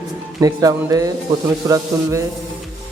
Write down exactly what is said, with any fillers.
next রাউন্ডে প্রথমে সুরাজ তুলবে,